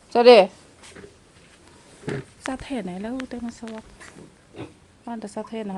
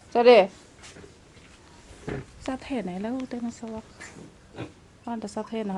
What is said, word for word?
sao đi sao thế này lâu tên nó sao con được sao thế nào